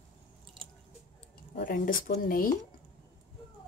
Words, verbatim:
ஒரு ரெண்டு ஸ்பூன் நெய்,